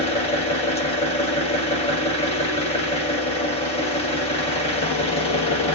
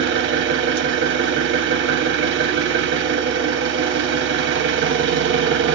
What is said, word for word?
(no speech)